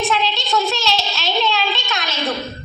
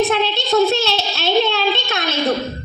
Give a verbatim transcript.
అనేవి ఫుల్ఫిల్ అయినాయి అంటే కాలేదు.